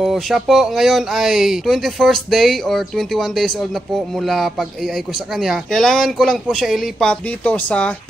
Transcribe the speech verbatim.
So, siya po ngayon ay twenty-first day or twenty-one days old na po mula pag-A I ko sa kanya. Kailangan ko lang po siya ilipat dito sa